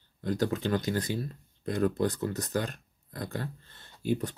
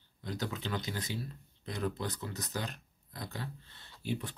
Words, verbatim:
ahorita porque no tiene SIM, pero puedes contestar acá y pues